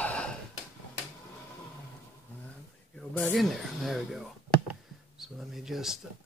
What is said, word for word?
Go back in there. There we go. So let me just